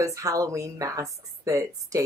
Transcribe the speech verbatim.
those Halloween masks that stay